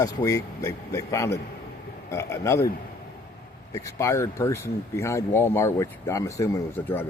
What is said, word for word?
Last week, they, they found a, uh, another expired person behind Walmart, which I'm assuming was a drug